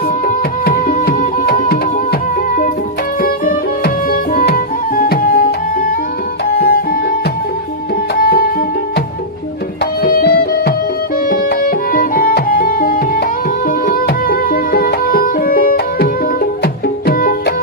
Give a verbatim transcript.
(no speech)